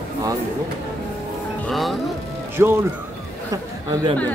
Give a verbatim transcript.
아, 이거? 아, John. 안 돼, 안 돼.